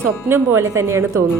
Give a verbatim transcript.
സ്വപ്നം പോലെ തന്നെയാണ് തോന്നുന്നത്.